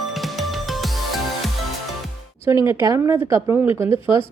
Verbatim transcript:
so நீங்கள் கிளம்புனதுக்கப்புறம் உங்களுக்கு வந்து ஃபர்ஸ்ட்